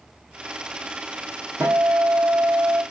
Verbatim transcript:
(no speech)